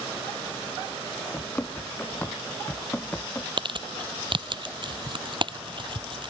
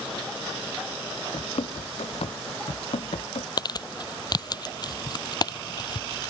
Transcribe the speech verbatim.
(no speech)